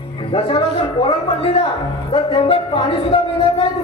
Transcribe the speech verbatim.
जशाला जर पोरं पडली ना तर थेंबत पाणी सुद्धा मिळणार नाही.